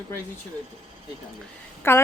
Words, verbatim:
প্রাইসই ছিল এটা।